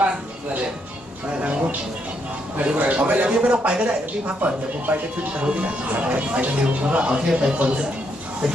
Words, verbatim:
บ้านเลยไปทางนู้นไปด้วยเอาไปแล้วพี่ไม่ต้องไปก็ได้พี่พักก่อนเดี๋ยวผมไปจะขึ้นทางนู้นที่ไหนไปกันเร็วเพราะว่าเอาเทพไปคนจะ